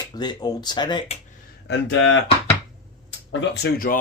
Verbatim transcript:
the old Tennick. And uh, I've got two drawers.